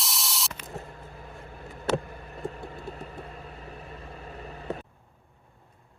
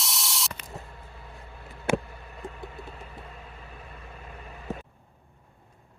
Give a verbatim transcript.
(no speech)